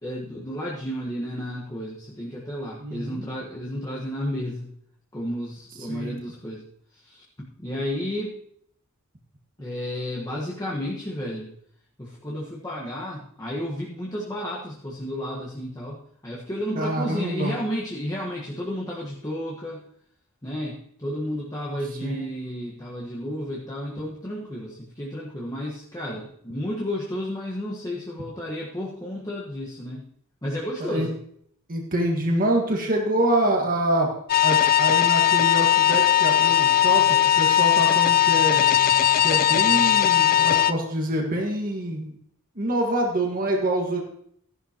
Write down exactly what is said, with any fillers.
é, do, do ladinho ali, né, na coisa. Você tem que ir até lá. Eles não, tra- eles não trazem na mesa, como os, a maioria das coisas. E aí, é, basicamente, velho, eu, quando eu fui pagar, aí eu vi muitas baratas, pô, assim, do lado, assim, e tal. Aí eu fiquei olhando pra ah, cozinha. E realmente, e realmente, todo mundo tava de touca, né? Todo mundo tava de, tava de luva e tal, então tranquilo, assim, fiquei tranquilo. Mas, cara, muito gostoso, mas não sei se eu voltaria por conta disso, né? Mas é gostoso. Entendi. Mano, tu chegou a, a, a, aí naquele Outback que abriu no shopping, que o pessoal tá falando que é, que é bem, como eu posso dizer, bem inovador, não é igual os outros.